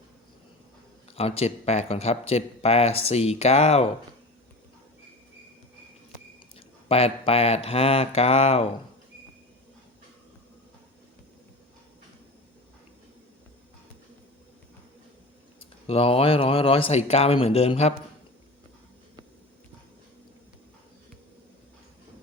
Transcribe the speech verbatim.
เอาเจ็ดแปดก่อนครับเจ็ดแปดสี่เก้าแปดแปดห้าเก้าร้อยร้อยร้อยใส่เก้าไปเหมือนเดิมครับ